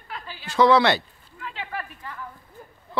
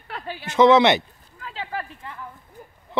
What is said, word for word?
És hova megy? Megyek addig áll.